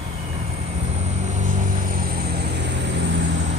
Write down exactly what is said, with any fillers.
(no speech)